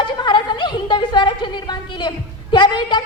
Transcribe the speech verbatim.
महाराजांनी हिंदवी स्वराज्य निर्माण केले. त्यावेळी